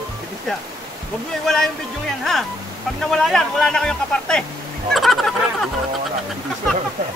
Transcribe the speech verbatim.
Huwag nyo iwala yung video yan ha. Pag nawala yan, wala na kayong kaparte.